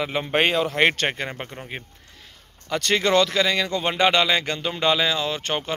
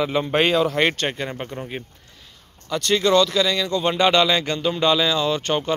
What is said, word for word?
लंबाई और height check करें बकरों की, अच्छी ग्रोथ करेंगे। इनको वंडा डालें, गंदम डालें और चौकर